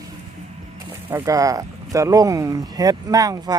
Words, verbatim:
แล้วก็จะลงเฮ็ดนางฟ้า